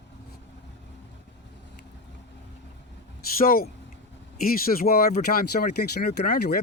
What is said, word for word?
So he says, well, every time somebody thinks of nuclear energy, we have